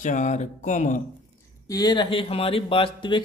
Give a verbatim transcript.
चार, कॉमा ये रही हमारी वास्तविक